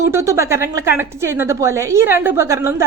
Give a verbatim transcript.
Bluetooth ഉപകരണങ്ങൾ connect ചെയ്യുന്നത് പോലെ ഈ രണ്ട് ഉപകരണവും